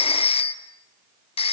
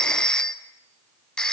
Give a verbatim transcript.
(no speech)